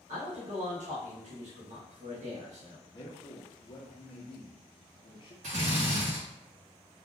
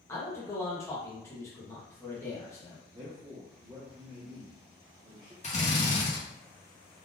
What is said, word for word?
I want to go on talking to Miss Goodnight for a day or so. Therefore, what do you mean?